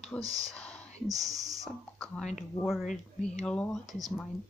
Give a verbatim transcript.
It was in some kind of worried me a lot, is my